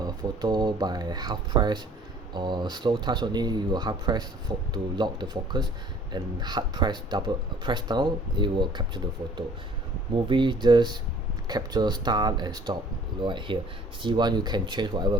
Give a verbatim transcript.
a photo by half press, or slow touch only you will half press for to lock the focus, and hard press double press down it will capture the photo. Movie just capture start and stop right here. C one you can change whatever